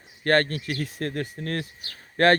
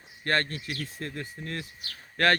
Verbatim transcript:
Yəqin ki hissedirsiniz. Yəqin